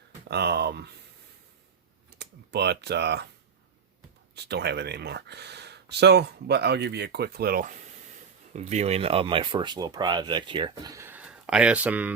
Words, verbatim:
Um, but uh, just don't have it anymore. So, but I'll give you a quick little viewing of my first little project here. I have some